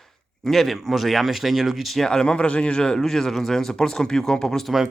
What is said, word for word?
Nie wiem, może ja myślę nielogicznie, ale mam wrażenie, że ludzie zarządzający polską piłką po prostu mają